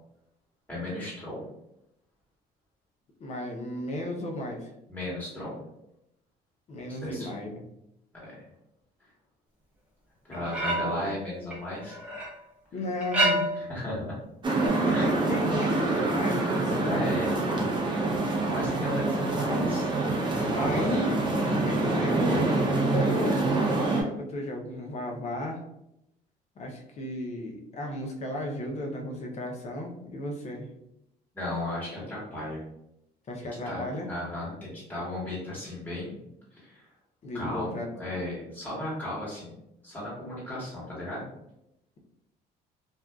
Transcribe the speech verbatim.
É menestrol. Mais, menos ou mais? Menos e Isso. mais, né? É. Aquela droga lá é menos ou mais? Não. Tem muito mais velocidade. É. Mas tem uma diferença. Quando eu jogo um Vavá, acho que a música ela ajuda na concentração. E você? Não, eu acho que atrapalha. Você acha Tem que que estar, atrapalha? aham, tem que estar um ambiente assim bem De boa calmo, pra. é, só na calma assim, só na comunicação, tá ligado?